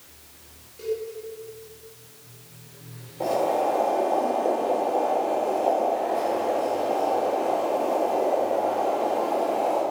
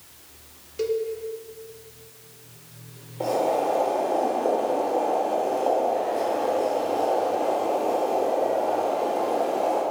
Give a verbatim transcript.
(no speech)